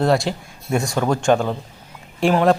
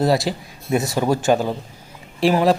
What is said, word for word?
আছে দেশের সর্বোচ্চ আদালত। এই মামলা